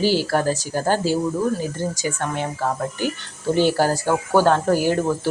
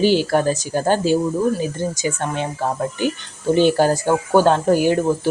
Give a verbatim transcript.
తొలి ఏకాదశి కదా, దేవుడు నిద్రించే సమయం కాబట్టి తొలి ఏకాదశిగా ఒక్కో దాంట్లో ఏడు ఒత్తులు